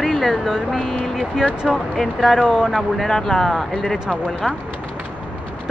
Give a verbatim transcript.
En abril del dos mil dieciocho entraron a vulnerar la, el derecho a huelga.